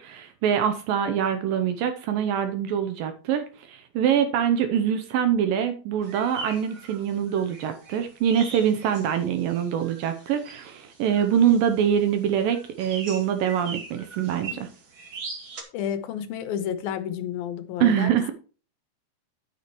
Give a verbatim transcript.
ve asla yargılamayacak, sana yardımcı olacaktır. Ve bence üzülsen bile burada annen senin yanında olacaktır. Yine sevinsen de annen yanında olacaktır. Bunun da değerini bilerek yoluna devam etmelisin bence. Ee, konuşmayı özetler bir cümle oldu bu arada.